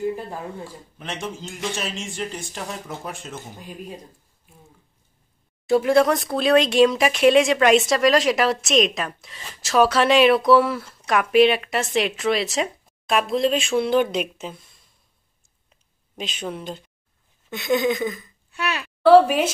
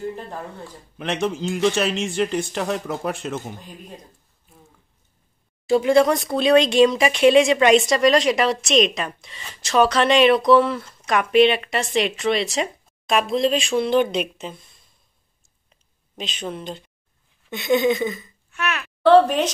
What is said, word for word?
এটা দারুণ হয়েছে, মানে একদম ইন্দো চাইনিজ যে টেস্টটা হয় প্রপার সেরকম হেভি খেতে। টপলু তখন স্কুলে ওই গেমটা খেলে যে প্রাইজটা পেলো সেটা হচ্ছে এটা, ছখানা এরকম কাপের একটা সেট রয়েছে। কাপগুলো বেশ সুন্দর দেখতে, বেশ সুন্দর। হ্যাঁ, ও বেশ